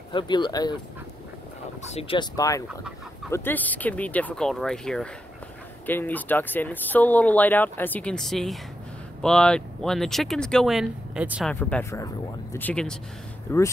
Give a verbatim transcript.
hope you uh, um, suggest buying one. But this can be difficult right here, getting these ducks in. It's still a little light out, as you can see, but when the chickens go in, it's time for bed for everyone. The chickens, the roosters